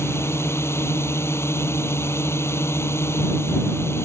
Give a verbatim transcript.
(no speech)